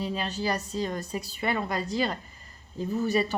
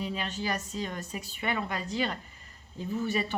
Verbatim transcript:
énergie assez euh, sexuelle, on va dire, et vous, vous êtes